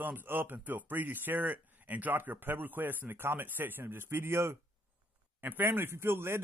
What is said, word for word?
thumbs up and feel free to share it and drop your prayer requests in the comment section of this video. And family, if you feel led